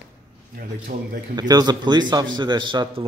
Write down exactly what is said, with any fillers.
Yeah, they told him they couldn't. If there was a police officer that shot the